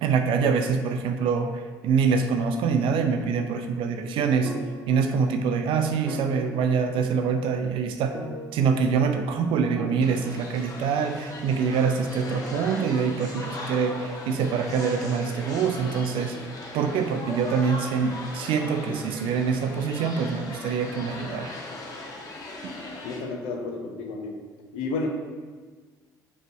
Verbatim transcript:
en la calle a veces, por ejemplo, ni les conozco ni nada y me piden, por ejemplo, direcciones y no es como tipo de, ah, sí, sabe, vaya, dése la vuelta y ahí está, sino que yo me preocupo y le digo, mire, esta es la calle tal, tiene que llegar hasta este otro punto y de ahí, pues, si quiere irse para acá debe tomar este bus, entonces, ¿por qué? Porque yo también se- siento que si estuviera en esa posición, pues me gustaría que me ayudara. Completamente de acuerdo contigo, amigo. Y bueno,